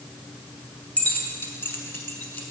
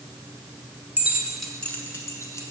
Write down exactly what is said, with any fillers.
(no speech)